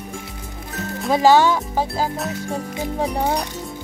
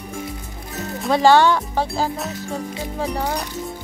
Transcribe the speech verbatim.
Wala. Pag ano, scorpion, wala.